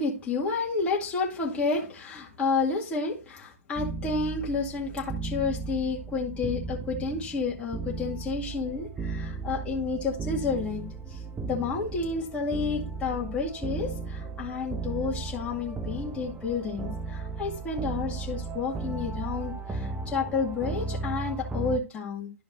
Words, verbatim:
with you. And let's not forget uh, Lucent. I think Lucent captures the quinti- uh, quintessential, uh, quintessential uh, image of Switzerland. The mountains, the lake, the bridges, and those charming painted buildings. I spent hours just walking around Chapel Bridge and the old town.